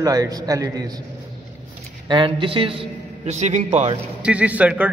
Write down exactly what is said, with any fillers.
lights L E Ds, and this is receiving part. This is the circle